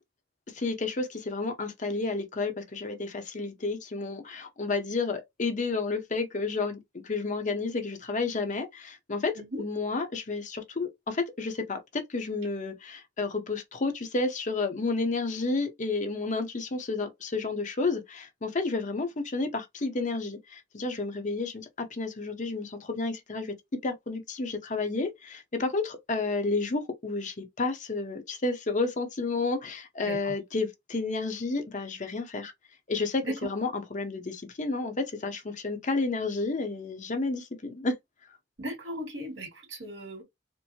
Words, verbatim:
C'est quelque chose qui s'est vraiment installé à l'école parce que j'avais des facilités qui m'ont, on va dire, aidée dans le fait que j'org que je m'organise et que je travaille jamais. Mais en fait, Mmh mh. moi, je vais surtout en fait, je sais pas, peut-être que je me, heu, repose trop, tu sais, sur, heu, mon énergie et mon intuition, ce gen ce genre de choses. Mais en fait, je vais vraiment fonctionner par pic d'énergie. C'est-à-dire, je vais me réveiller, je vais me dire: «Ah punaise, aujourd'hui, je me sens trop bien et cetera, je vais être hyper productive, j'ai travaillé». Mais par contre, heu, les jours où j'ai pas ce tu sais, ce ressentiment, D'accord. heu, d'év d'énergie, bah, je vais rien faire et je sais que c'est D'accord. vraiment un problème de discipline, hein. En fait, c'est ça, je fonctionne qu'à l'énergie et jamais discipline. D'accord, OK. Bah, écoute, heu